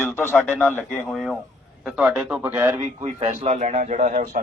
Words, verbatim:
ਦਿਲ ਤੋਂ ਸਾਡੇ ਨਾਲ ਲੱਗੇ ਹੋਏ ਹੋ ਤੇ ਤੁਹਾਡੇ ਤੋਂ ਬਗੈਰ ਵੀ ਕੋਈ ਫੈਸਲਾ ਲੈਣਾ ਜਿਹੜਾ ਹੈ